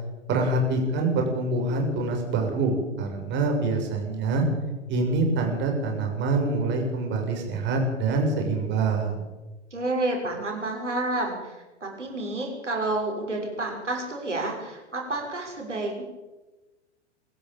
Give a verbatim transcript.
Perhatikan pertumbuhan tunas baru karena biasanya ini tanda tanaman mulai kembali sehat dan seimbang. Oke, paham-paham. Tapi nih, kalau udah dipangkas tuh ya, apakah sebaiknya